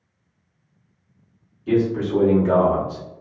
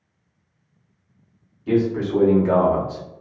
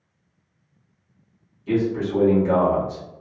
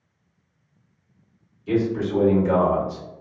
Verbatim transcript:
Gift Persuading Gods